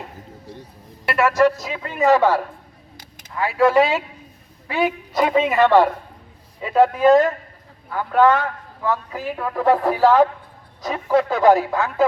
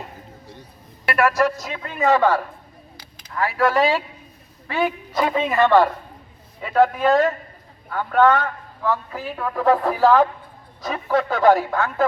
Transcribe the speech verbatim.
এটা হচ্ছে chipping hammer, hydraulic pick chipping hammer. এটা দিয়ে আমরা কংক্রিট অথবা স্ল্যাব চিপ করতে পারি, ভাঙতে